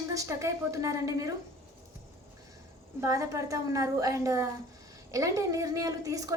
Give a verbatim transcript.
stuck అయిపోతున్నారండి, మీరు బాధపడుతూ ఉన్నారు అండ్ ఎలాంటి నిర్ణయాలు తీసుకో